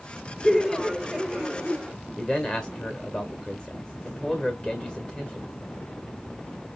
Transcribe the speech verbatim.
He then asked her about the princess, and told her of Genji's intentions.